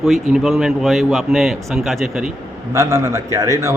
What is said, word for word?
કોઈ ઇન્વોલ્વમેન્ટ હોય એવું આપને શંકા છે ખરી? ના ના ના ના ક્યારેય ના